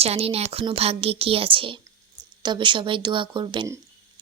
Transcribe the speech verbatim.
জানি না এখনো ভাগ্যে কি আছে, তবে সবাই দোয়া করবেন।